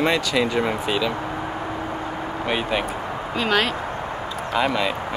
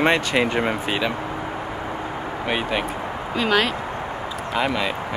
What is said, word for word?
We might change him and feed him. What do you think? We might. I might.